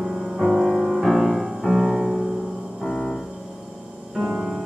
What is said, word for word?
(no speech)